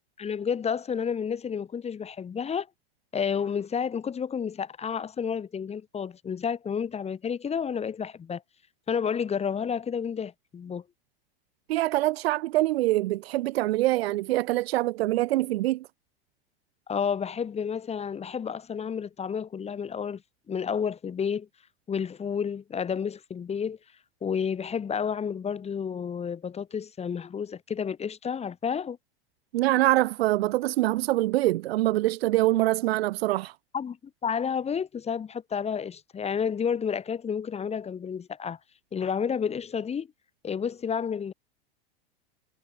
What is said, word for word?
انا بجد اصلا انا من الناس اللي ما كنتش بحبها. آه ومن ساعه ما كنتش باكل مسقعه اصلا ولا بتنجان خالص، من ساعه ما مامتي عملتها لي كده وانا بقيت بحبها. فانا بقول لك جربها لها كده وانت هتحبوها. في اكلات شعب تاني م- بتحب تعمليها؟ يعني في اكلات شعب بتعمليها تاني في البيت؟ اه بحب مثلا، بحب اصلا اعمل الطعميه كلها من الاول، من الاول في البيت، والفول ادمسه في البيت. وبحب اوي اعمل برضو بطاطس مهروسه كده بالقشطه، عارفاها؟ لا، انا اعرف بطاطس مهروسه بالبيض، اما بالقشطه دي اول مره اسمع عنها بصراحه. ساعات بحط عليها بيض وساعات بحط عليها قشطه، يعني أنا دي برضو من الاكلات اللي ممكن اعملها جنب المسقعه اللي بعملها بالقشطه دي. إيه، بصي بعمل